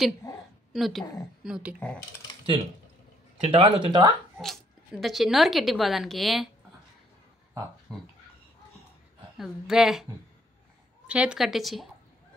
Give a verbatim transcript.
తిన్ నువ్వు తిన్ నువ్వు తిన్ తిను తింటావా నువ్వు తింటావా ఇంత చిన్నోరికి ఎట్టిపో దానికి అబ్బే చేతి కట్టించి